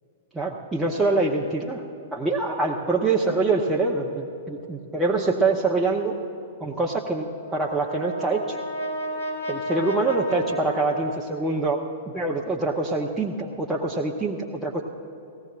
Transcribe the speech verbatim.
Claro, y no solo la identidad, también al propio desarrollo del cerebro. El, el cerebro se está desarrollando con cosas que, para las que no está hecho. El cerebro humano no está hecho para cada quince segundos ver otra cosa distinta, otra cosa distinta, otra cosa.